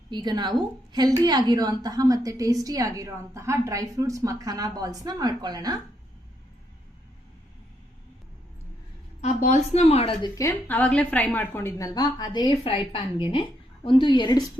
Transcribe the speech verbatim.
ಈಗ ನಾವು ಹೆಲ್ದಿ ಆಗಿರುವಂತಹ ಮತ್ತೆ ಟೇಸ್ಟಿ ಆಗಿರುವಂತಹ ಡ್ರೈ ಫ್ರೂಟ್ಸ್ ಮಖಾನಾ ಬಾಲ್ಸ್ ನ ಮಾಡ್ಕೊಳ್ಳೋಣ. ಆ ಬಾಲ್ಸ್ ನ ಮಾಡೋದಕ್ಕೆ ಅವಾಗಲೇ ಫ್ರೈ ಮಾಡ್ಕೊಂಡಿದ್ನಲ್ವಾ, ಅದೇ ಫ್ರೈ ಪ್ಯಾನ್ಗೆನೆ ಒಂದು ಎರಡು ಸ್ಪೂನ್